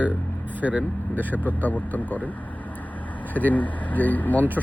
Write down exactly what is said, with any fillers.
ফেরেন, দেশে প্রত্যাবর্তন করেন, সেদিন যেই মঞ্চ